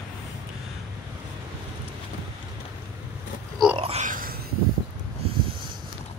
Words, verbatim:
Ugh.